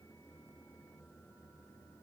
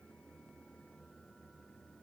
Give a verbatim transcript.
(no speech)